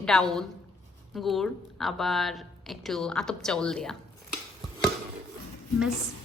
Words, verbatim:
ডাউল, গুড়, আবার একটু আতপ চাউল দেয়া। মিস